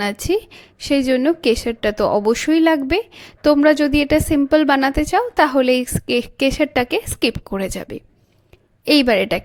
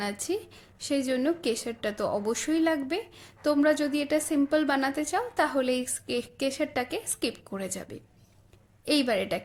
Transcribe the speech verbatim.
আছি, সেই জন্য কেশরটা তো অবশ্যই লাগবে। তোমরা যদি এটা সিম্পল বানাতে চাও তাহলে এই কেশরটাকে স্কিপ করে যাবে। এইবার এটা